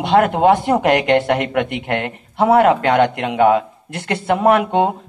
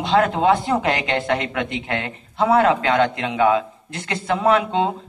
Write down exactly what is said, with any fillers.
भारतवासियों का एक ऐसा ही प्रतीक है हमारा प्यारा तिरंगा, जिसके सम्मान को